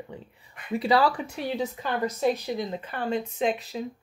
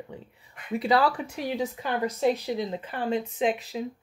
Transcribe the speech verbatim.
We could all continue this conversation in the comments section.